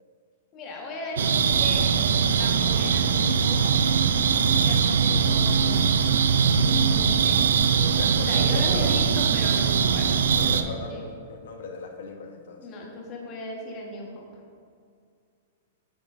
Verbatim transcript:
Mira, voy a decir que la yo las he visto, pero no me acuerdo el nombre de las películas entonces. No, entonces voy a decir A New Hope.